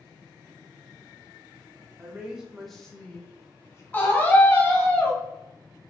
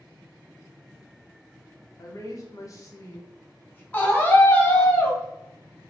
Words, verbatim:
I raised my sleeve. Oh!